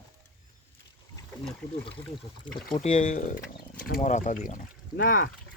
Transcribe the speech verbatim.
ফুটিয়ে মরাতা দিও না না